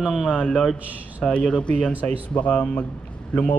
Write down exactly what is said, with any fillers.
ng uh, large sa European size, baka mag lumaw